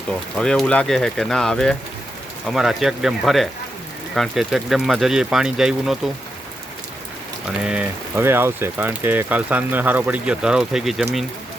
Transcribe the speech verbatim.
તો હવે એવું લાગે છે કે ના હવે અમારા ચેકડેમ ભરે, કારણ કે ચેકડેમમાં જરીએ પાણી જાયું નહોતું અને હવે આવશે, કારણ કે કાલ સાંજનો હારો પડી ગયો, ધરાવ થઈ ગઈ જમીન